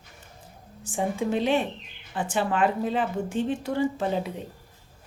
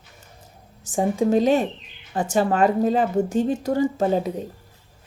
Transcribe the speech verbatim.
संत मिले, अच्छा मार्ग मिला, बुद्धि भी तुरंत पलट गई।